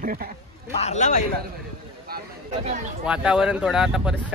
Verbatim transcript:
वातावरण थोडा आता परत